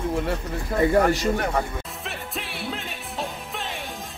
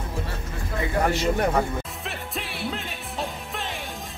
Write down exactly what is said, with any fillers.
Hey guys, you shouldn't let fifteen minutes of fame.